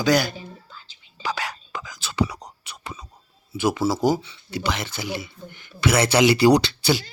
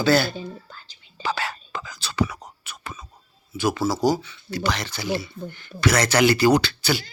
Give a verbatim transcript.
बब्या बब्या झोपू नको झोपू नको झोपू नको ती बाहेर चालली फिरायला चालली ती उठ चल